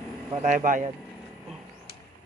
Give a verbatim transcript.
Wala tayo bayad.